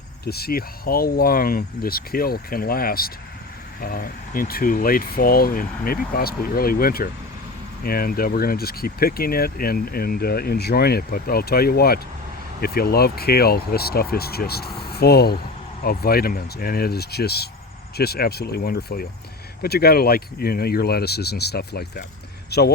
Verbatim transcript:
to see how long this kill can last uh, into late fall and maybe possibly early winter. And uh, we're going to just keep picking it and, and uh, enjoying it. But I'll tell you what, if you love kale, this stuff is just full of vitamins, and it is just just absolutely wonderful for you. But you got to like, you know, your lettuces and stuff like that.